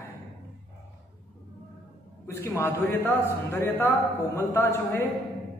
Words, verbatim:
उसकी माधुर्यता, सौंदर्यता, कोमलता जो है